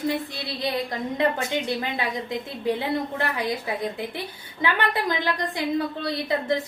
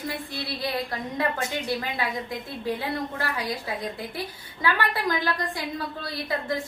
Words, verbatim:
ರೇಷ್ಮೆ ಸೀರೆಗೆ ಕಂಡಪಟ್ಟೆ ಡಿಮ್ಯಾಂಡ್ ಆಗಿರ್ತೈತಿ, ಬೆಲೆನೂ ಕೂಡ ಹೈಯೆಸ್ಟ್ ಆಗಿರ್ತೈತಿ. ನಮ್ಮಂತ ಮಿಡ್ಲ್ ಕ್ಲಾಸ್ ಹೆಣ್ಮಕ್ಳು ಈ ತರದ